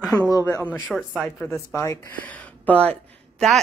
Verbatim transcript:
I'm a little bit on the short side for this bike, but that